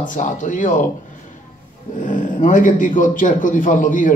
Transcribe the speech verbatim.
Io eh, non è che dico cerco di farlo vivere